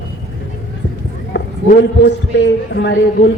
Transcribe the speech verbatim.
goal post पे हमारे गोल